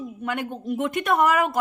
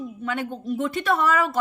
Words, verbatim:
মানে গঠিত হওয়ার